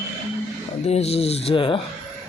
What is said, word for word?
This is the